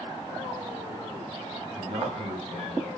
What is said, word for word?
Do not understand.